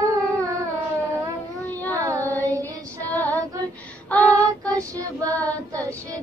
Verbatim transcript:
সাগর আকাশ বাতাস